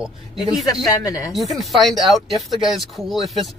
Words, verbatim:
You can, he's a you, feminist. You can find out if the guy's cool if his